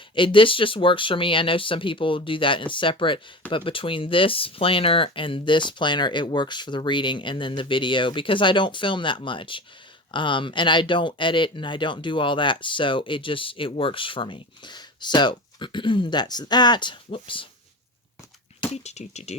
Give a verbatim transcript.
It, this just works for me. I know some people do that in separate, but between this planner and this planner, it works for the reading and then the video, because I don't film that much. Um, and I don't edit and I don't do all that. So it just, it works for me. So that's that. Whoops.